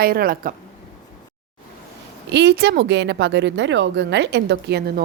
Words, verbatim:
വയറിളക്കം. ഈച്ച മുഖേന പകരുന്ന രോഗങ്ങൾ എന്തൊക്കെയെന്ന് നോക്കാം.